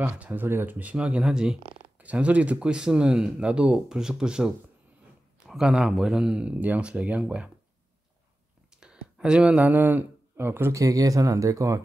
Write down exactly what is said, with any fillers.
잔소리가 좀 심하긴 하지. 잔소리 듣고 있으면 나도 불쑥불쑥 화가 나, 뭐 이런 뉘앙스로 얘기한 거야. 하지만 나는 어, 그렇게 얘기해서는 안 될 것 같고